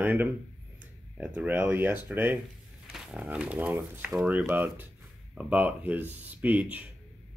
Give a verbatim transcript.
behind him at the rally yesterday, um, along with the story about about his speech